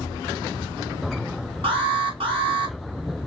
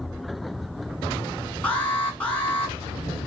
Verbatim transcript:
(no speech)